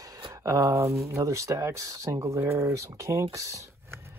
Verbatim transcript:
Um, another Stax single there, some kinks.